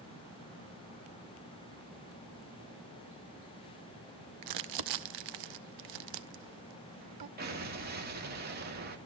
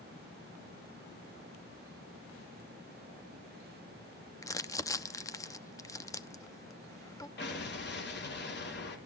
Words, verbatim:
(no speech)